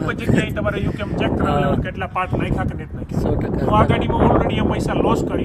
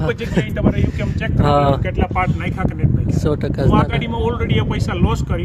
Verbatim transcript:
જગ્યાએ તમારે યુકેમ ચેક કરવાનું કેટલા પાર્ટ નાખ્યા કે નથી નાખ્યા. સો ટકા આ ગાડીમાં ઓલરેડી એ પૈસા લોસ કરી